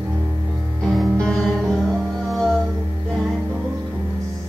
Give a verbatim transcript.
I love that old cross.